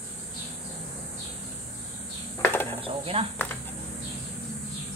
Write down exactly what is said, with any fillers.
So okay na.